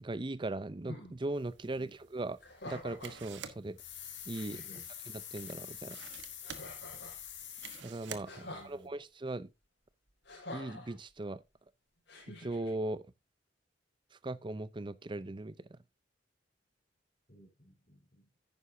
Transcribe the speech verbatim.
がいいからの、ジョーの切られる曲が、だからこそ、それ、いい曲になってんだな、みたいな。だからまあ、この本質は、いいビーチとは、ジョーを深く重く乗っけられるみたいな。